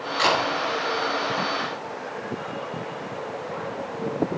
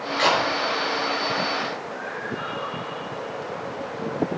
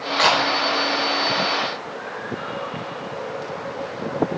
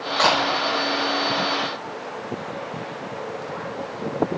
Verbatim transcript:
(no speech)